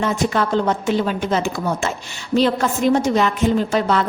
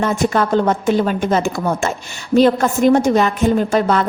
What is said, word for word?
చికాకులు, ఒత్తిళ్లు వంటివి అధికమవుతాయి. మీ యొక్క శ్రీమతి వ్యాఖ్యలు మీపై బాగా